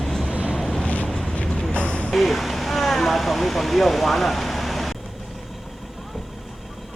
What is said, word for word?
พี่มาสองมีคนเดียววันอ่ะ